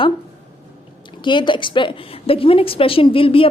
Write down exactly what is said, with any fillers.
K, the, expre the given expression will be a